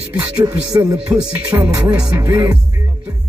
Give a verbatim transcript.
Be strippers selling pussy, trying to run some bands.